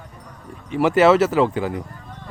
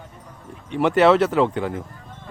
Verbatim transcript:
ಮತ್ತೆ ಯಾವ ಜಾತ್ರೆ ಹೋಗ್ತೀರಾ ನೀವು?